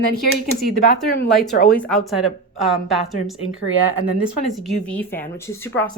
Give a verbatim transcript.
And then here you can see the bathroom lights are always outside of um, bathrooms in Korea. And then this one is U V fan, which is super awesome.